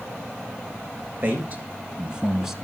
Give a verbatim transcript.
Bait informs